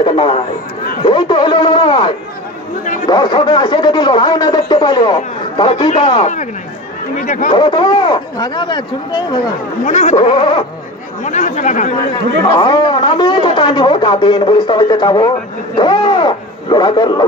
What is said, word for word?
এই তো হলো লড়াই। দর্শকরা আসে যদি লড়াই না দেখতে পাইল তাহলে কি দাম আমি তো টান দিব গাবেন বলিস তাহলে যাবো লড়াই